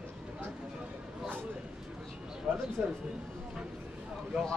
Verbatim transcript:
Var mı servis? Yok.